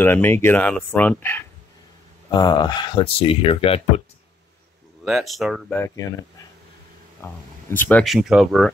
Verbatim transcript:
that I may get on the front. Uh, let's see here. Got to put that starter back in it. Um, inspection cover